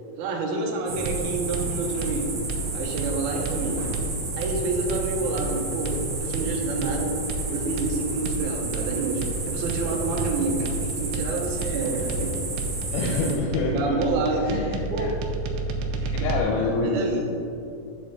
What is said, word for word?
Ah, resume essa matéria aqui em dois minutos no vídeo. Aí chegava lá e família. Aí às vezes eu tava meio bolado, pô, eu não tinha ajudado nada, eu fiz em cinco minutos pra ela, pra dez minutos. A pessoa tirou uma nota minha, cara. Tem que tirar você, é. Tava bolado, né? Cara, mas